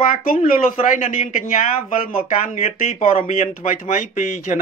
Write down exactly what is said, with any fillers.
qua cúng lô lô sấy nè niên cả nhà vâng một can nghĩa ti bò miền thay thay pi